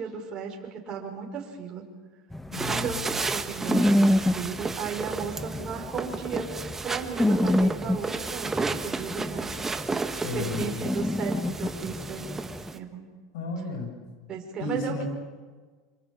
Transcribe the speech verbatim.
do flash porque tava muita fila. Quando eu cheguei, aí a moça marcou um dia pra mim, eu falei pra outra, experiência do sete que eu fiz ali no cinema. Olha. Mas eu